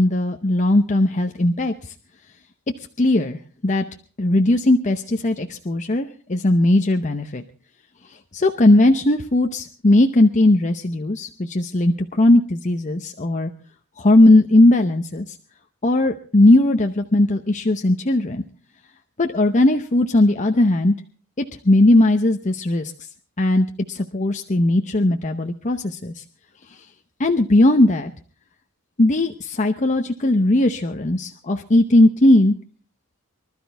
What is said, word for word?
the long term health impacts, it's clear that reducing pesticide exposure is a major benefit. So, conventional foods may contain residues which is linked to chronic diseases or hormonal imbalances or neurodevelopmental issues in children. But organic foods, on the other hand, it minimizes these risks and it supports the natural metabolic processes. And beyond that, the psychological reassurance of eating clean